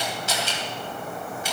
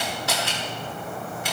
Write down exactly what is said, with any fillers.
(no speech)